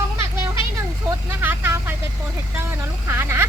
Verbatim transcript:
หมักเวลให้หนึ่งชุดนะคะตาไฟเป็นโปรเทคเตอร์นะลูกค้านะ